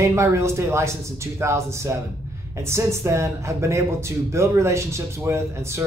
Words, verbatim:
Gained my real estate license in two thousand seven, and since then have been able to build relationships with and serve